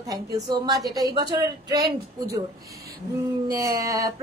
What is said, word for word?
Thank you so much. এটা এই বছরের ট্রেন্ড পুজোর।